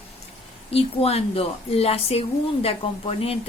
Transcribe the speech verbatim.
Y cuando la segunda componente